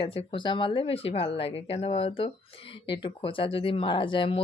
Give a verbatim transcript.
আছে, খোঁচা মারলে বেশি ভালো লাগে। কেন বলতো, একটু খোঁচা যদি মারা যায়